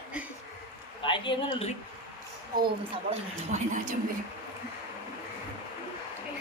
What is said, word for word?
കാര്യം എങ്ങനെ ഉണ്ട്? ഓ സവാള വയനാട്ടും വരും.